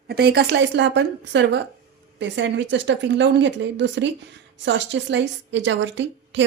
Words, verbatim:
आता एका स्लाइसला आपण सर्व ते सँडविचचं स्टफिंग लावून घेतले, दुसरी सॉसची स्लाइस याच्यावरती ठेव